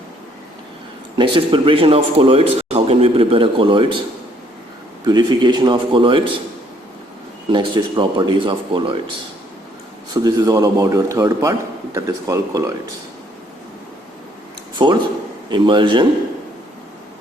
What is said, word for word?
Next is preparation of colloids. How can we prepare a colloids? Purification of colloids. Next is properties of colloids. So this is all about your third part, that is called colloids. Fourth, emulsion.